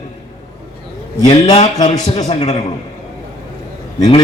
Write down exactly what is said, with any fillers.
എല്ലാ കർഷക സംഘടനകളും നിങ്ങൾ